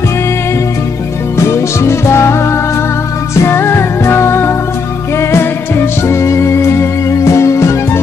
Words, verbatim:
也是把承诺也只是